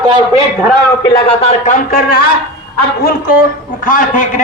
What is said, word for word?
corporate घरानों पे लगातार काम कर रहा, अब उनको उखाड़ फेंकने